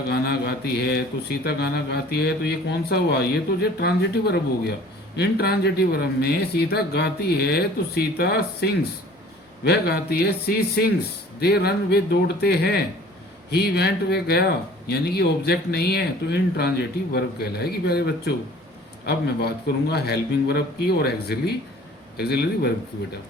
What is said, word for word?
गाना गाती है तो सीता गाना गाती है, तो ये कौन सा हुआ? ये तो जो ट्रांजिटिव वर्ब हो गया। इन ट्रांजिटिव वर्ब में सीता गाती है तो सीता सिंग्स, वह गाती है। सी सिंग्स, दे रन, वे दौड़ते हैं। ही वेंट, वे गया, यानी कि ऑब्जेक्ट नहीं है तो इन ट्रांजिटिव वर्ब कहलाएगी प्यारे बच्चों। अब मैं बात करूंगा हेल्पिंग वर्ब की और एक्सिलरी एक्सिलरी वर्ब की बेटा।